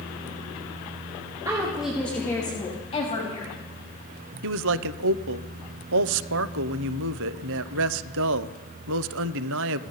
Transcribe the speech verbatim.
I don't believe Mister Harrison was ever married. He was like an opal, all sparkle when you move it, and at rest dull, most undeniable